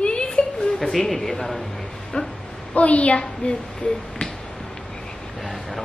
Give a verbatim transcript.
Kesini deh taruhnya. Oh iya, gitu.